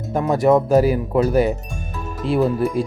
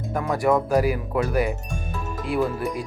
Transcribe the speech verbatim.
ತಮ್ಮ ಜವಾಬ್ದಾರಿ ಅಂದ್ಕೊಳ್ಳದೆ ಈ ಒಂದು